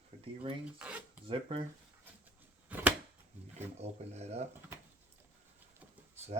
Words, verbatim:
for D-rings, zipper. You can open that up. So that